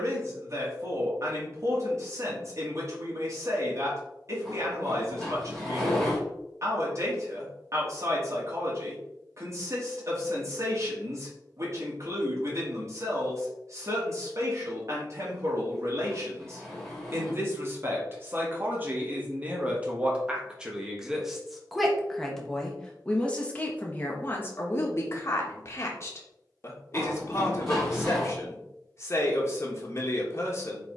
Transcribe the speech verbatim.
There is, therefore, an important sense in which we may say that if we analyze as much as we do, our data, outside psychology, consist of sensations which include within themselves certain spatial and temporal relations. In this respect, psychology is nearer to what actually exists. Quick, cried the boy. We must escape from here at once, or we'll be caught and patched. It is part of a perception, say of some familiar person,